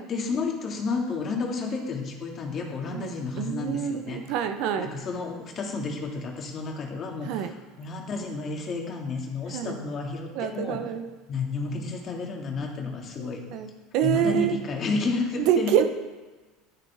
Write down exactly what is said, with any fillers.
でその人その後オランダ語喋ってるの聞こえたんで、やっぱオランダ人のはずなんですよね。はいはい、なんかそのふたつの出来事で私の中ではもう、はい、オランダ人の衛生観念、その落ちたのは拾っても、はい、何にも気にせず食べるんだなっていうのがすごい、はい、未だに理解ができなくて。